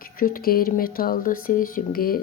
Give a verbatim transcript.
kükürt, gayrimetallı, silisyum,